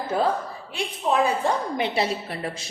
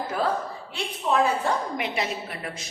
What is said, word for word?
It's called as a metallic conduction.